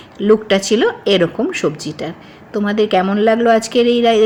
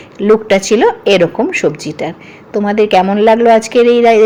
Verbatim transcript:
লুকটা ছিল এরকম সবজিটার। তোমাদের কেমন লাগলো আজকের এই